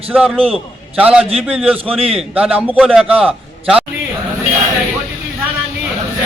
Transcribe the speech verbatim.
కక్షిదారులు చాలా జీపీలు చేసుకొని దాన్ని అమ్ముకోలేక చాలా